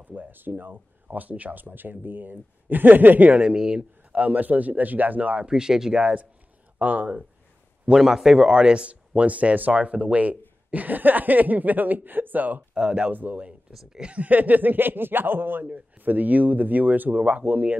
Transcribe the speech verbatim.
Southwest, you know. Austin Shouts my champion. You know what I mean? Um, I just want to let you guys know I appreciate you guys. Uh, one of my favorite artists once said, sorry for the wait. You feel me? So uh, that was Lil Wayne, just in case, just in case y'all were wondering. For the you, the viewers who have been rocking with me